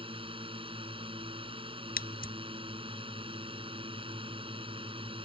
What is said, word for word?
(no speech)